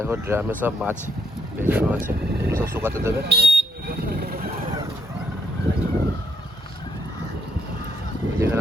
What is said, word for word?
দেখো ড্রামে সব মাছ ভেজানো আছে, সব শুকাতে দেবে। যেখানে